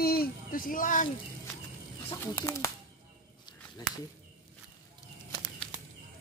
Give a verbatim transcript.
Ih, terus hilang. Masa kucing? Mana sih?